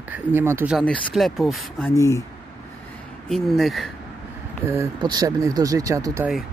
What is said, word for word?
Nie ma tu żadnych sklepów ani innych y, potrzebnych do życia tutaj.